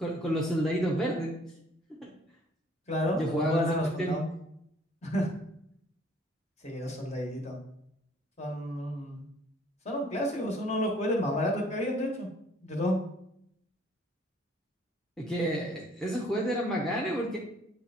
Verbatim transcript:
Con, con los soldaditos verdes. Claro, Yo jugaba con esa cuestión. Sí, los soldaditos. Son, son un clásico, son uno de los juguetes más baratos que había, de hecho. De todo. Es que esos juguetes eran bacanes porque